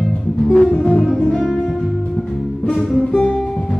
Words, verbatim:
(no speech)